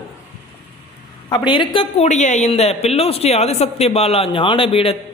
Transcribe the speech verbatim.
அப்படி இருக்கக்கூடிய இந்த பில்லூஸ்ரீ ஆதிசக்தி பாலா ஞான பீட